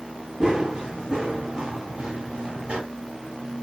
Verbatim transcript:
(no speech)